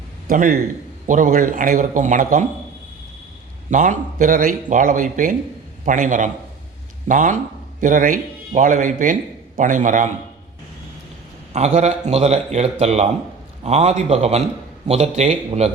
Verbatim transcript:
தமிழ் உறவுகள் அனைவருக்கும் வணக்கம். நான் பிறரை வாழ வைப்பேன் பனைமரம். நான் பிறரை வாழ வைப்பேன் பனைமரம். அகர முதல எழுத்தெல்லாம் ஆதிபகவன் முதற்றே உலகு.